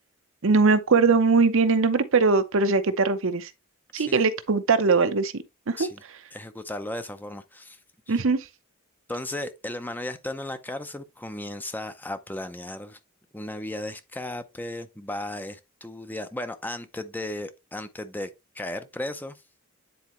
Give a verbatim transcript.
No me acuerdo muy bien el nombre, pero, pero sé a qué te refieres. Sí, Sí, electrocutarlo o algo así. Ajá. sí, ejecutarlo de esa forma. Ujú. Entonces, el hermano ya estando en la cárcel comienza a planear una vía de escape, va, estudia. Bueno, antes de, antes de caer preso,